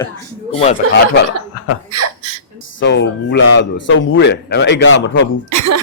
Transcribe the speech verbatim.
ဥမာစကားထွက်လာစုံဘူးလားဆိုစုံဘူးတယ်ဒါပေမဲ့အိတ်ကားမထွက်ဘူး